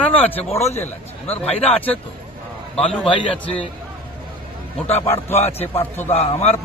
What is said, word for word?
আছে, বড় জেল আছে, ওনার ভাইরা আছে তো, বালু ভাই আছে, মোটা পার্থ আছে, পার্থদা, আমার